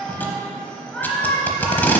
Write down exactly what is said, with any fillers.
(no speech)